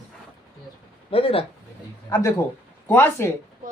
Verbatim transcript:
नहीं दिख रहा। अब देखो क्वा से